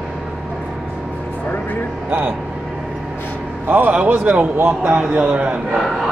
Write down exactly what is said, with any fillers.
Start over here? Uh-uh. Oh, I was gonna walk down to the other end, but